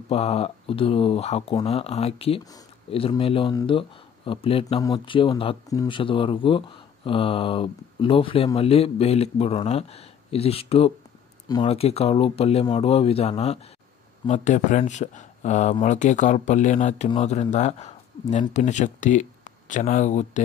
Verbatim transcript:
ಸ್ವಲ್ಪ ಉದುರು ಹಾಕೋಣ. ಹಾಕಿ ಇದ್ರ ಮೇಲೆ ಒಂದು ಪ್ಲೇಟ್ನ ಮುಚ್ಚಿ ಒಂದು ಹತ್ತು ನಿಮಿಷದವರೆಗೂ ಲೋ ಫ್ಲೇಮಲ್ಲಿ ಬೇಯಲಿಕ್ಕೆ ಬಿಡೋಣ. ಇದಿಷ್ಟು ಮೊಳಕೆ ಕಾಳು ಪಲ್ಯ ಮಾಡುವ ವಿಧಾನ. ಮತ್ತು ಫ್ರೆಂಡ್ಸ್, ಮೊಳಕೆ ಕಾಳು ಪಲ್ಯನ ತಿನ್ನೋದ್ರಿಂದ ನೆನಪಿನ ಶಕ್ತಿ ಚೆನ್ನಾಗುತ್ತೆ.